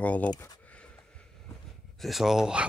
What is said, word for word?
all up. It's all